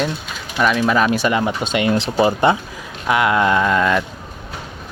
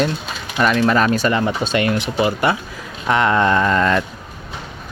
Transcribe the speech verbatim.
Maraming maraming salamat po sa inyong suporta at